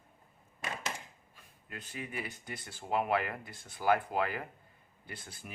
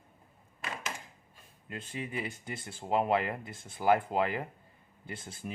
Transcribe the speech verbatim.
You see this, this is one wire, this is live wire, this is